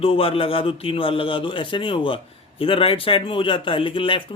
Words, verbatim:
दो बार लगा दो, तीन बार लगा दो, ऐसे नहीं होगा। इधर राइट साइड में हो जाता है लेकिन लेफ्ट